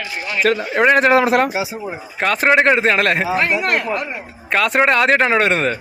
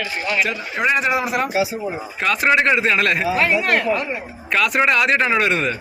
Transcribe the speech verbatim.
എവിടെയാണ് ചേട്ടാ നമ്മുടെ സ്ഥലം? കാസർഗോഡ്. കാസർഗോഡൊക്കെ അടുത്താണല്ലേ? കാസർഗോഡ് ആദ്യമായിട്ടാണ് ഇവിടെ വരുന്നത്?